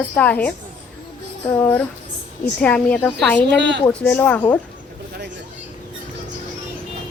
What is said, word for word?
वाजता आहे. तर इथे आम्ही आता फायनली पोचलेलो आहोत.